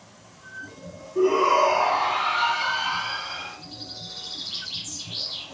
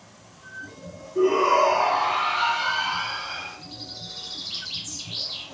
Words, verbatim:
(no speech)